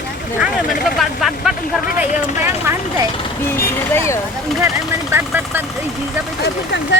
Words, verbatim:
आङो माने बाद बाद बाद ओंखारबाय थायो ओमफ्राय आं मा होनथाय बिदिनो जायो ओंखार माने बाद बाद बाद इदि जाबाय थायो